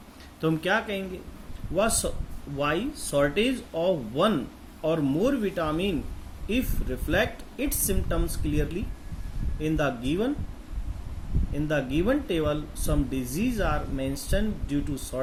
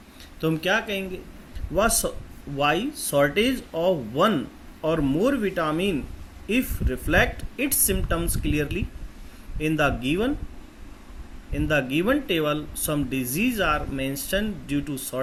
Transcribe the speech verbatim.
तो हम क्या कहेंगे, वाई शॉर्टेज ऑफ वन और मोर vitamin if reflect it's symptoms clearly in the given in the given table some disease are mentioned due to shortage